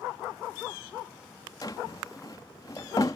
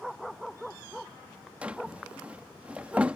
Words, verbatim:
(no speech)